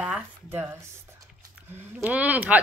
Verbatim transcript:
bath dust. Mm, hot